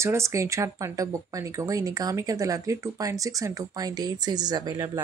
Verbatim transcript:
Screenshot பண்ணிட்டு book பண்ணிக்கோங்க. இன்றைக்கி காமிக்கிறது எல்லாத்துலேயும் two point six and two point eight sizes அவைலபிளாக